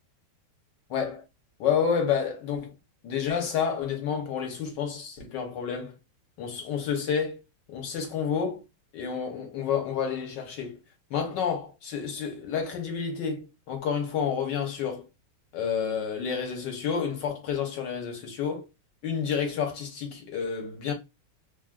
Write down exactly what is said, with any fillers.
Ouais, ouais, ouais, ouais, bah, donc déjà ça, honnêtement, pour les sous, je pense que c'est plus un problème. On, s- on se sait, on sait ce qu'on vaut et on, on- on va, on va aller les chercher. Maintenant, ce- ce- la crédibilité, encore une fois, on revient sur euh, les réseaux sociaux, une forte présence sur les réseaux sociaux, une direction artistique euh, bien